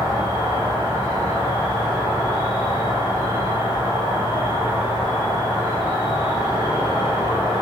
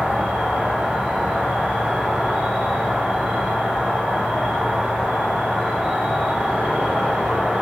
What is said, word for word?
(no speech)